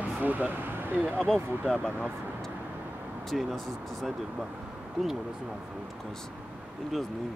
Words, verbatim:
Vote eh abavota bangavota. Thina sidecided uba kungcono singavoti because into eziningi